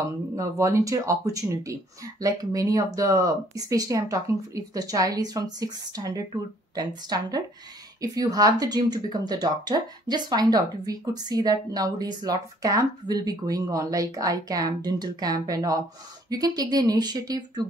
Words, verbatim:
um, uh, volunteer opportunity. Like many of the, especially I'm talking if the child is from sixth standard to tenth standard, if you have the dream to become the doctor, just find out. We could see that nowadays a lot of camp will be going on, like eye camp, dental camp and all. You can take the initiative to